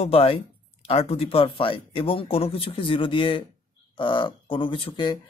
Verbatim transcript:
by R to the power five এবং কোনো কিছুকে জিরো দিয়ে কোনো কিছুকে